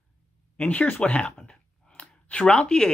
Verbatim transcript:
And here's what happened. Throughout the